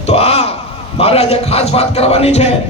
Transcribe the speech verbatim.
તો આ મારે આજે ખાસ વાત કરવાની છે